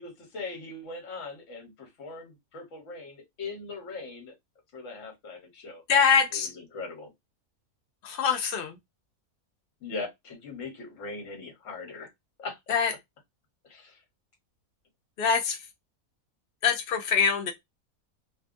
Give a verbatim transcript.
Needless to say, he went on and performed Purple Rain in the rain for the halftime show. That's it was incredible. Awesome. Yeah. Can you make it rain any harder? that that's that's profound.